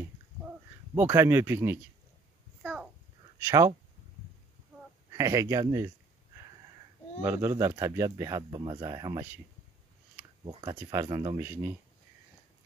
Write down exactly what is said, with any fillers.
بۆ کامیۆ پیکنیک شاو گەم نیست بەردەڕ در طبیعت بهات بەمەزای هەمەشی بۆ قەتی فەرزەندە میشینی